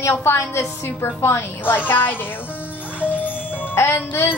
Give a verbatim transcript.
You'll find this super funny, like I do. And this